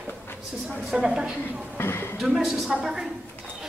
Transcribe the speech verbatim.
Ça, ça va pas changer. Demain, ce sera pareil.